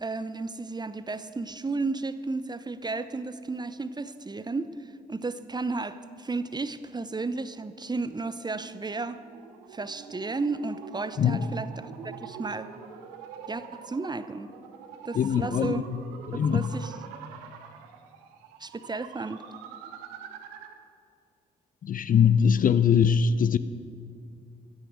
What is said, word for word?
indem sie sie an die besten Schulen schicken, sehr viel Geld in das Kind investieren. Und das kann halt, finde ich persönlich, ein Kind nur sehr schwer verstehen und bräuchte halt vielleicht auch wirklich mal ja, Zuneigung. Das war so das, was ich speziell fand. Das stimmt. Ich glaube, das ist, das ist